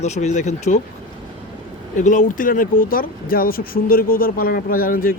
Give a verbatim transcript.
দর্শক এই দেখেন চোখ, এগুলো উঠতি লাইনের কবুতর। যারা দর্শক সুন্দরী কবুতর পালেন আপনারা জানেন যে